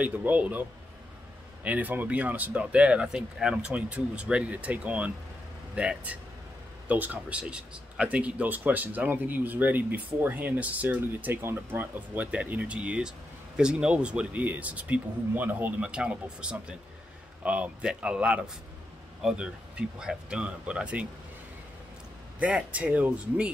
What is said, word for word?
the role though. And if I'm gonna be honest about that, I think Adam twenty-two was ready to take on that, those conversations. I think he, those questions. I don't think he was ready beforehand necessarily to take on the brunt of what that energy is, because he knows what it is. It's people who want to hold him accountable for something um, that a lot of other people have done. But I think that tells me